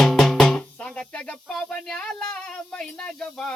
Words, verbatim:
सांगा त्या ग पावण्याला महिना ग